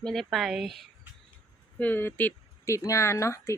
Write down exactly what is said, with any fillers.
ไม่ได้ไปคือติดติดงานเนาะติด